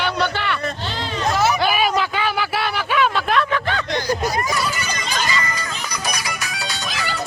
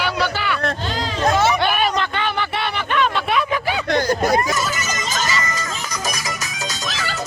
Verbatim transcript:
Ang maka! Eh, maka, maka, maka, maka, maka!